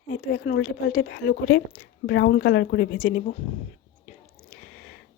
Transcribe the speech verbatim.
এই তো এখন উল্টে পাল্টে ভালো করে ব্রাউন কালার করে ভেজে নেব।